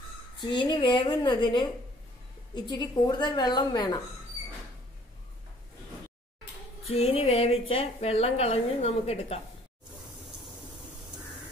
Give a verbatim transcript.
ചീനി വേവുന്നതിന് ഇച്ചിരി കൂടുതൽ വെള്ളം വേണം. ചീനി വേവിച്ച് വെള്ളം കളഞ്ഞ് നമുക്കെടുക്കാം.